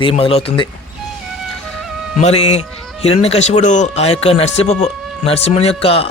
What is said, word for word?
ఇది మొదలవుతుంది. మరి హిరణ్యకశిపుడు ఆ యొక్క నరసింహ నరసింహుని యొక్క